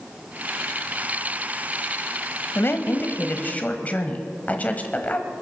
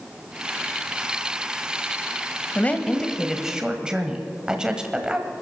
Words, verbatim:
The man indicated a short journey. I judged about